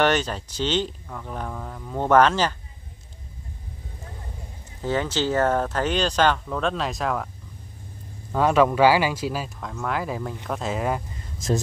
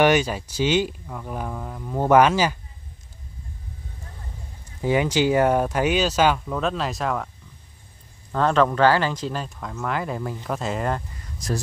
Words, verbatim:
chơi giải trí hoặc là mua bán nha. Thì anh chị thấy sao, lô đất này sao ạ? Đó, rộng rãi này anh chị này, thoải mái để mình có thể sử dụng.